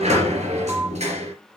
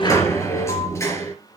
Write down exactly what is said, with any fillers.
(no speech)